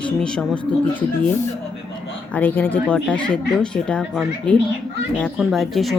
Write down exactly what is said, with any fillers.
কিশমিশ সমস্ত কিছু দিয়ে। আর এখানে যে কটা সেদ্ধ সেটা কমপ্লিট। এখন বাজছে